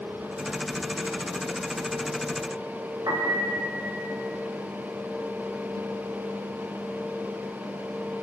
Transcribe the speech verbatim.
(no speech)